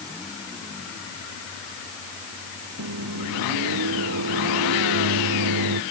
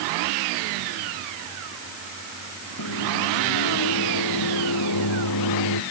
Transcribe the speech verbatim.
(no speech)